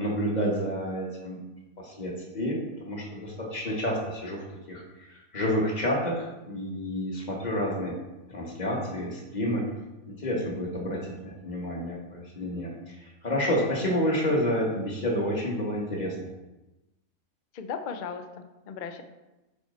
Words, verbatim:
наблюдать за этим впоследствии, потому что достаточно часто сижу в таких живых чатах и смотрю разные трансляции, стримы. Интересно будет обратить на это внимание посильнее. Хорошо, спасибо большое за эту беседу, очень было интересно. Всегда, пожалуйста, обращайся.